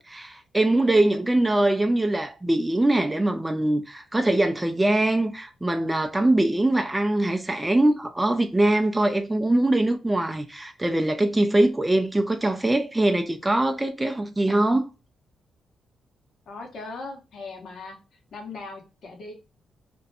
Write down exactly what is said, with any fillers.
Em muốn đi những cái nơi giống như là biển nè, để mà mình có thể dành thời gian mình à, tắm biển và ăn hải sản ở Việt Nam thôi. Em không có muốn đi nước ngoài, tại vì là cái chi phí của em chưa có cho phép. Hè này chị có cái kế hoạch gì không? Có chứ, hè mà, năm nào chả đi.